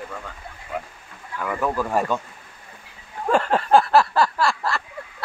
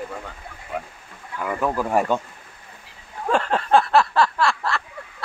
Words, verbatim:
À, con con hai con